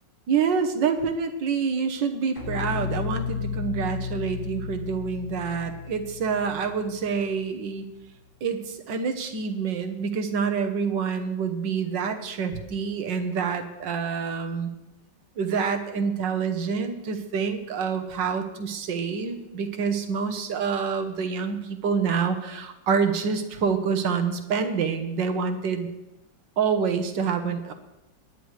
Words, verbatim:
Yes, definitely. You should be proud. I wanted to congratulate you for doing that. It's, uh, I would say, it's an achievement because not everyone would be that thrifty and that um, that intelligent to think of how to save. Because most of the young people now are just focused on spending. They wanted always to have an